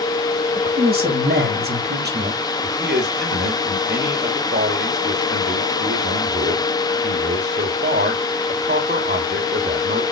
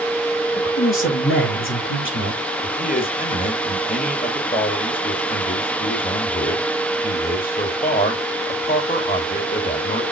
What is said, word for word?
The peace of men is intentional. If he is immanent in any of the qualities which conduce to his own good, he is so far a proper object of admiration.